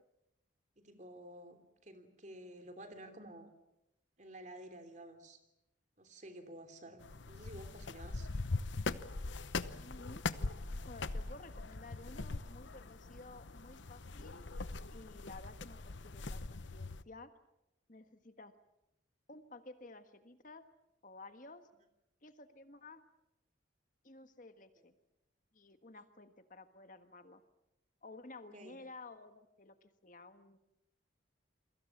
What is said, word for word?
y tipo que, que lo pueda tener como en la heladera, digamos. No sé qué puedo hacer. No sé si vos cocinás. Sí. Bueno, te puedo recomendar uno muy conocido, muy fácil y la verdad que no requiere tanta ciencia. Necesitas un paquete de galletitas o varios, queso crema y dulce de leche y una fuente para poder armarlo. O una Ok, bulinera o no sé, lo que sea, un,